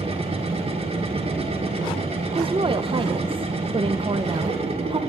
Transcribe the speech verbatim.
His Royal Highness, put in Cornwell,